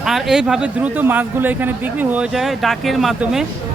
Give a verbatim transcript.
আর এইভাবে দ্রুত মাছগুলো এখানে বিক্রি হয়ে যায় ডাকের মাধ্যমে।